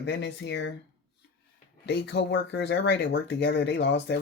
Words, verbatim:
Venice here. They co-workers, everybody that worked together, they lost everything.